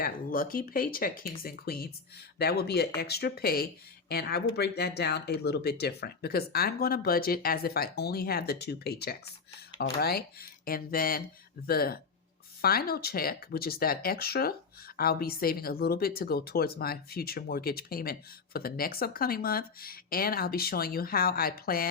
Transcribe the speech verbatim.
that lucky paycheck, kings and queens, that will be an extra pay. And I will break that down a little bit different because I'm going to budget as if I only have the two paychecks. All right. And then the final check, which is that extra, I'll be saving a little bit to go towards my future mortgage payment for the next upcoming month. And I'll be showing you how I plan